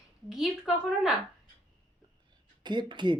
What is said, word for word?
gift কখনো না gift gift